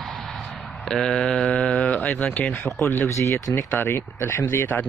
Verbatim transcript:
آه ايضا كاين حقول لوزية النكتارين. الحمضيات